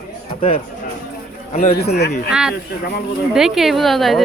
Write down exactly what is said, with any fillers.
আপনারা দিচ্ছেন নাকি দেখে বোঝা যায়।